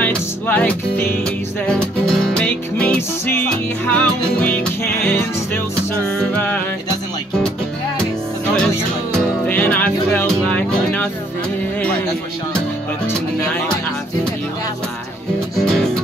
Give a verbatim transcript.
Nights like these that make me see how we can still survive. It doesn't like you. Then I felt like nothing, but tonight I feel alive.